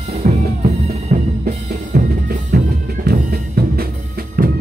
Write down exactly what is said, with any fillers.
(no speech)